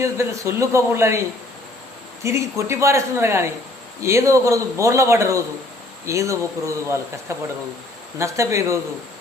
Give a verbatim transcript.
సొల్లు కబుర్లని తిరిగి కొట్టిపారేస్తున్నారు. కానీ ఏదో ఒకరోజు బోర్ల పడ్డ రోజు, ఏదో ఒకరోజు వాళ్ళు కష్టపడ్డ రోజు, నష్టపోయే రోజు